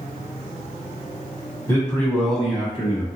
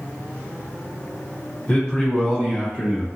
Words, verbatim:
Did pretty well in the afternoon.